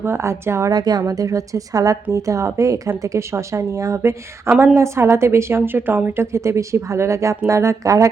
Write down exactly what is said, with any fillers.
আর যাওয়ার আগে আমাদের হচ্ছে সালাদ নিতে হবে, এখান থেকে শসা নেওয়া হবে। আমার না সালাদে বেশি অংশ টমেটো খেতে বেশি ভালো লাগে। আপনারা কারা